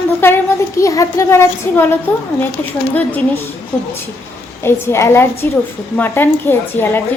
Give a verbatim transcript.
অন্ধকারের মধ্যে কি হাতড়ে বেড়াচ্ছি বলো তো? আমি একটা সুন্দর জিনিস খুঁজছি। এই যে অ্যালার্জির ওষুধ, মাটন খেয়েছি, অ্যালার্জির